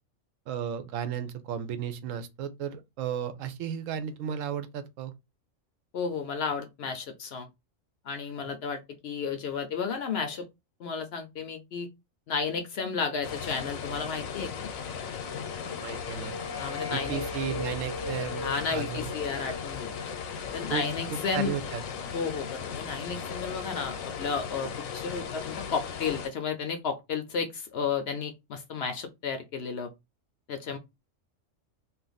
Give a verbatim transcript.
अ, गाण्यांचं कॉम्बिनेशन असतं. तर अ, अशी ही गाणी तुम्हाला आवडतात का हो? हो, हो. मला आवडतं मॅशअप सॉन्ग आणि मला तर वाटतं, की अ, जेव्हा ते बघा ना मॅशअप तुम्हाला सांगते मी, की नाईन एक्स एम लागायचं चॅनल तुम्हाला माहिती आहे का? माहिती आहे ना. हां, म्हणजे nine x E-T-C, nine x M हां ना, अजून ई-टी-सी यार आठवून दे. तर खूप नाईन खूप एक्स एम सारे होतात. हो, हो. बरोबर. म्हणजे नाईन एक्स एमवर बघा ना, आपलं अ, पिक्चर होता कोणता कॉकटेल. त्याच्यामध्ये त्यांनी कॉकटेलचं एक स अ, त्यांनी एक मस्त मॅशअप तयार केलेलं. त्याच्या